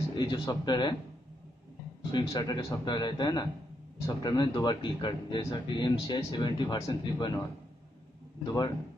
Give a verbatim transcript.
ये जो सॉफ्टवेयर है स्विंग स्टार्टर का सॉफ्टवेयर रहता है ना, सॉफ्टवेयर में दो बार क्लिक कर दीजिए, जैसा कि एम सी आई seventy version three point one, दो बार